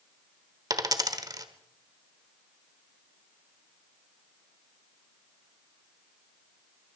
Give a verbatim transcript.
(no speech)